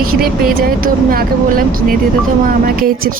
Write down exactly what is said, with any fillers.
খিদে পেয়ে যায়, তো মাকে বললাম কিনে দিতে, তো মা আমাকে এই চিপস